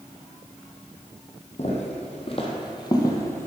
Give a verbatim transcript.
(no speech)